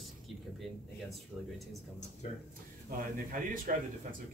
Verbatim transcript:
keep competing against really great teams coming up. Sure. Uh, Nick, how do you describe the defensive